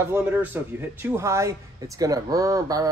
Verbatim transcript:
Limiters, so if you hit too high, it's gonna